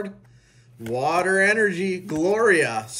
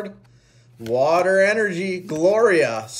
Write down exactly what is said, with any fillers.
Water Energy Gloria.